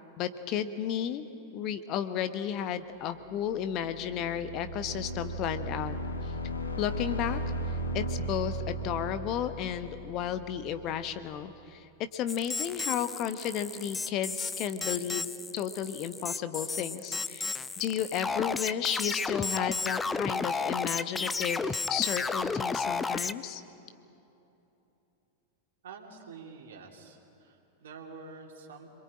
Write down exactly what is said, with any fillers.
But Kid Me re- already had a whole imaginary ecosystem planned out. Looking back, it's both adorable and wildly irrational. It's amazing how confidently kids can believe totally impossible things. Do you ever wish you still had that kind of imaginative certainty sometimes? Honestly, yes. There were some